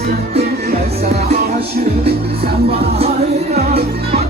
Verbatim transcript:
Ben sana aşığım, sen bana hayran.